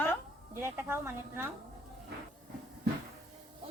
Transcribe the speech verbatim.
ডিরেক্টটা খাও, মানে একটু নাও।